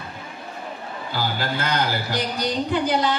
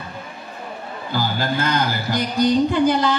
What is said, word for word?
ด้านหน้าเลยครับเด็กหญิงธัญรัตน์